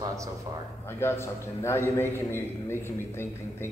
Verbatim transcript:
Not so far. I got something. Now you're making me making me think, think, think.